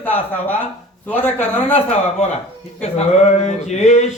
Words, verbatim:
असावा, स्वरा करणारा नसावा. बोला इतकं.